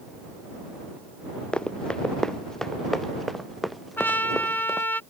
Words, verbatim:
(no speech)